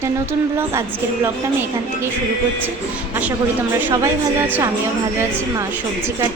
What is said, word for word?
নতুন ব্লগ আজকের ব্লগটা আমি এখান থেকেই শুরু করছি। আশা করি তোমরা সবাই ভালো আছো, আমিও ভালো আছি। মা সবজি কাট